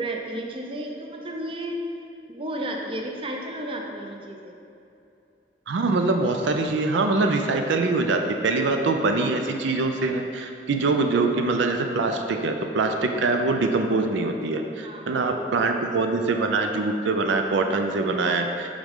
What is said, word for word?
रहती हैं चीज़ें, तो मतलब ये वो हो जाती है, रिसाइकिल हो जाती हैं ये चीज़ें। हाँ, मतलब बहुत सारी चीज़ें हाँ, मतलब रिसाइकिल ही हो जाती है। पहली बात तो बनी ऐसी चीज़ों से है कि जो जो कि मतलब जैसे प्लास्टिक है, तो प्लास्टिक क्या है वो डिकम्पोज़ नहीं होती है। है हाँ। ना? आप प्लांट पौधे से बना है, जूट से बना है, कॉटन से बना है।